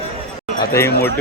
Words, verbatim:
आता ही मोठी